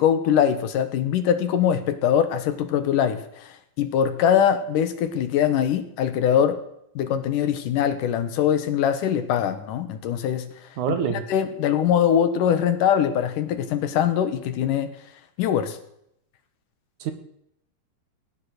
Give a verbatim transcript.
Go to Live, o sea, te invita a ti como espectador a hacer tu propio live. Y por cada vez que cliquean ahí, al creador de contenido original que lanzó ese enlace, le pagan, ¿no? Entonces, Órale. imagínate, de algún modo u otro es rentable para gente que está empezando y que tiene viewers. Sí.